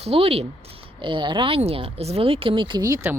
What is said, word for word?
флорі рання з великими квітами.